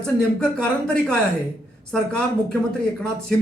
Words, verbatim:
याचं नेमकं कारण तरी काय आहे? सरकार, मुख्यमंत्री एकनाथ शिंदे